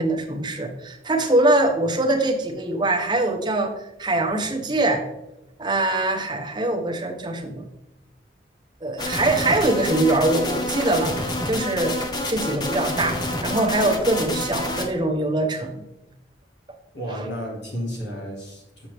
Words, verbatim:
的城市。它除了我说的这几个以外，还有叫海洋世界，呃，还还有个是叫什么？呃，还还有一个什么园儿，我不记得了，就是这几个比较大，然后还有各种小的那种游乐城。哇，那听起来就